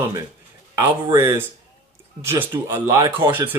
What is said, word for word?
Alvarez just threw a lot of caution to